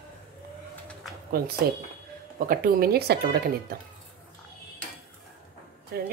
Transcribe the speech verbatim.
కొంచెంసేపు ఒక two minutes అట్లా ఉడకనిద్దాం. చూడండి